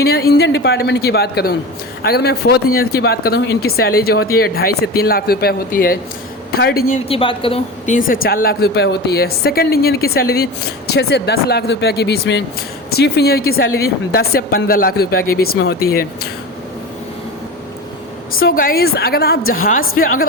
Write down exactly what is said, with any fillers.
Engine department की बात करूँ, अगर मैं फोर्थ इंजन की बात करूँ, इनकी सैलरी जो होती है ढाई से तीन लाख रुपए होती है। थर्ड इंजन की बात करूँ तीन से चार लाख रुपए होती है। सेकंड इंजन की सैलरी छः से दस लाख रुपए के बीच में। चीफ इंजन की सैलरी दस से पंद्रह लाख रुपए के बीच में होती है। सो so गाइज़, अगर आप जहाज़ पे अगर